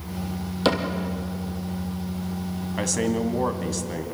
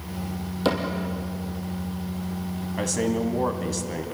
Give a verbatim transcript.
I say no more of these things.